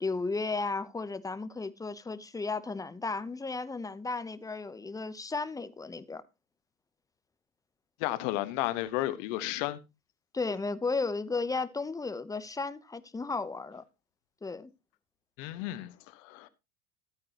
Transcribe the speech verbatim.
纽约啊，或者咱们可以坐车去亚特兰大。他们说亚特兰大那边有一个山，美国那边。亚特兰大那边有一个山。对，美国有一个亚东部有一个山，还挺好玩的。对。嗯哼。